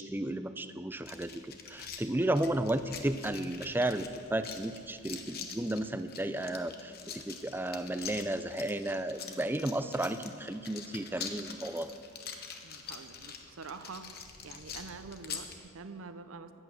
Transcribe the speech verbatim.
بتشتريه وإيه اللي ما بتشتريهوش والحاجات دي وكده. طيب قولي لي عمومًا هو أنتِ بتبقى المشاعر اللي بتدفعِك إن أنتِ تشتري في اليوم ده مثلًا متضايقة، بت بتبقى ملّانة، زهقانة، بيبقى إيه اللي مأثّر عليكِ بيخلّيكِ إن أنتِ تعملي الموضوع ده؟ إمم، هاقول لك بُص بصراحة يعني أنا أغلب الوقت لمّا بابقى مثلًا